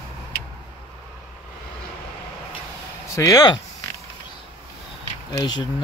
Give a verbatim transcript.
So yeah, as you know.